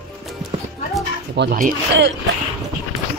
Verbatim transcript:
बहुत भारी है।